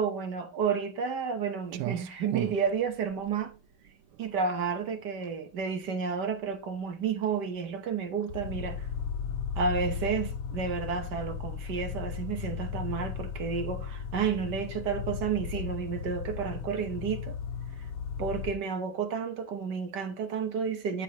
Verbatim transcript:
Bueno, ahorita, bueno, Chas, mi uno. día a día es ser mamá y trabajar de que de diseñadora, pero como es mi hobby y es lo que me gusta, mira, a veces, de verdad, o sea, lo confieso, a veces me siento hasta mal porque digo, ay, no le he hecho tal cosa a mis hijos y me tengo que parar corriendito porque me aboco tanto, como me encanta tanto diseñar.